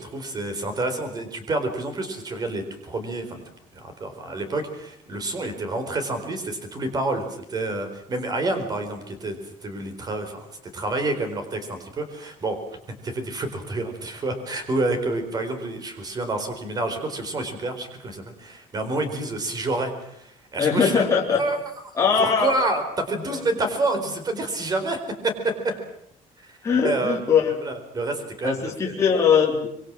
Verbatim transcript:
Je trouve que c'est intéressant. Tu perds de plus en plus parce que tu regardes les tout premiers, enfin les rappeurs, enfin, à l'époque, le son il était vraiment très simpliste et c'était tous les paroles. C'était euh, même I A M par exemple qui était, c'était les tra enfin, c'était travaillé quand même leur texte un petit peu. Bon, il y avait des fautes d'orthographe des fois. Ou avec, avec, par exemple, je me souviens d'un son qui m'énerve. Je sais pas parce que le son est super, je sais plus comment il s'appelle. Mais à un moment ils disent si j'aurais. Et à chaque fois je fais pourquoi t'as fait douze métaphores et tu sais pas dire si jamais. Mais, euh, ouais. Voilà. Le reste c'était quand même. C'est ce qui fait. Euh...